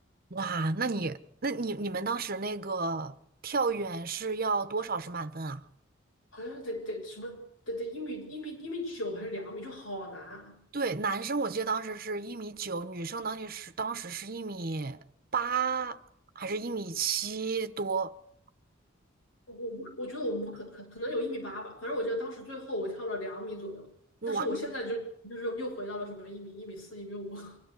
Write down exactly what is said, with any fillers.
哇，那你那你你们当时那个跳远是要多少是满分啊？好像得得什么得得一米一米一米九还是两米，就好难啊。对，男生我记得当时是一米九，女生当时是当时是一米八还是一米七多？我我不我觉得我们不可可可能有一米八吧，反正我记得当时最后我跳了两米左右，但是哇，我现在就就是又回到了什么一米一米四一米五。